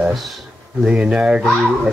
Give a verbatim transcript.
Leonardi